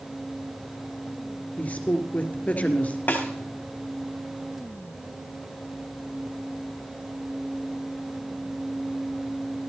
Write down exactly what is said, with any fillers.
He spoke with bitterness.